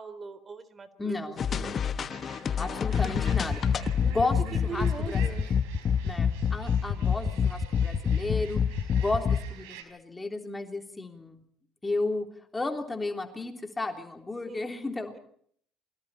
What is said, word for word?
Paulo ou de Mato Grosso? Não, absolutamente nada. Gosto do churrasco brasileiro, né? A, a, gosto do churrasco brasileiro, gosto das comidas brasileiras, mas assim, eu amo também uma pizza, sabe? Um hambúrguer, então